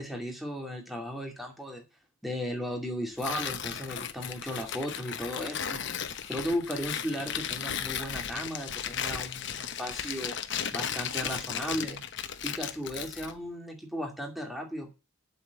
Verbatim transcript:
especializo en el trabajo del campo de, de lo audiovisual, entonces me gustan mucho las fotos y todo eso. Creo que buscaría un celular que tenga muy buena cámara, que tenga un espacio bastante razonable y que a su vez sea un equipo bastante rápido